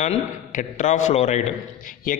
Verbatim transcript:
tetrafluoride.